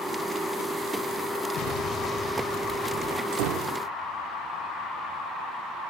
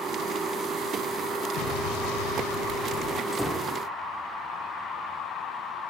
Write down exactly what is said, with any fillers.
(no speech)